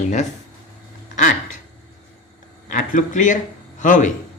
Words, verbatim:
Minus આઠ. આટલું clear. હવે